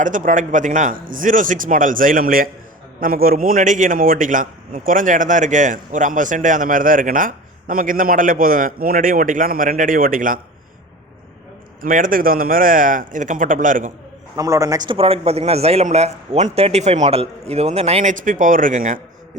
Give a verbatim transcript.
அடுத்த ப்ராடக்ட் பார்த்திங்கன்னா zero six model ஜைலம்லேயே நமக்கு ஒரு மூணு அடிக்கு நம்ம ஓட்டிக்கலாம். குறைஞ்ச இடம் தான் இருக்குது, ஒரு ஐம்பது சென்ட் அந்த மாதிரி தான் இருக்குன்னா நமக்கு இந்த மாடலே போதும். மூணு அடியும் ஓட்டிக்கலாம், நம்ம ரெண்டு அடியும் ஓட்டிக்கலாம். நம்ம இடத்துக்கு தகுந்த மாதிரி இது கம்ஃபர்டபுளாக இருக்கும். நம்மளோட நெக்ஸ்ட் ப்ராடக்ட் பார்த்திங்கன்னா ஜைலமில் ஒன் தேர்ட்டி ஃபைவ் மாடல். இது வந்து நைன் ஹெச்பி பவர் இருக்குங்க.